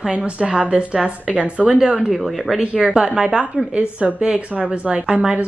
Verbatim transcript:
Plan was to have this desk against the window and to be able to get ready here, but my bathroom is so big, so I was like, I might as